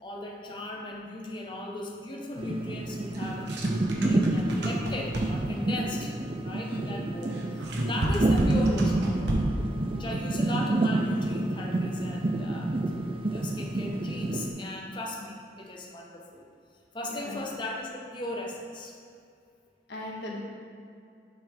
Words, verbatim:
all that charm and beauty and all those beautiful nutrients we have been collected or condensed, right? And that is the pure horsepower, which I use a lot in my routine therapies and uh, you know, skincare routines. And trust me, it is wonderful. First thing Yeah. first, that is the pure essence. And the